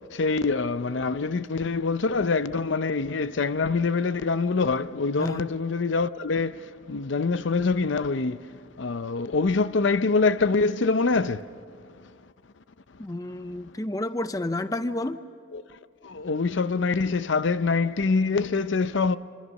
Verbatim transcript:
সেই আহ, মানে আমি যদি, তুমি যদি বলছো না যে একদম মানে ইয়ে চ্যাংরামি লেভেলের যে গানগুলো হয় ওই হ্যাঁ, ধরনের তুমি যদি যাও তাহলে, জানি না শুনেছো কি না, ওই আহ, অভিশপ্ত নাইটি বলে একটা বই এসেছিল, মনে আছে? উম, ঠিক মনে পড়ছে না গানটা কি বলো। অভিশপ্ত নাইটি, সে সাধের নাইটি এসেছে সহ